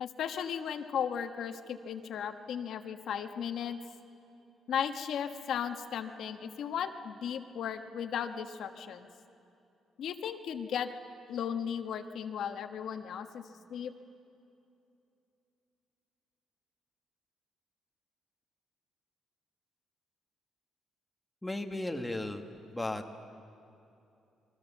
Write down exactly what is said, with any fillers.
especially when coworkers keep interrupting every five minutes. Night shift sounds tempting if you want deep work without distractions. Do you think you'd get lonely working while everyone else is asleep? Maybe a little, but